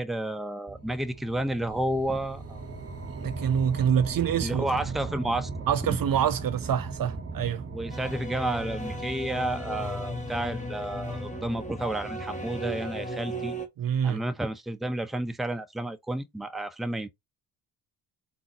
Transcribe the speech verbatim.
ماجد الكدواني اللي هو ده كانوا كانوا لابسين اللي اسود. هو عسكر في المعسكر، عسكر في المعسكر، صح صح ايوه. وصعيدي في الجامعه الامريكيه آه، بتاع ال- آه، رمضان مبروك ابو العالمين حموده، يانا يا خالتي، امم همام في امستردام. الافلام دي فعلا افلام ايكونيك، ما- افلام ما